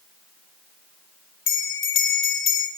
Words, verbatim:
(no speech)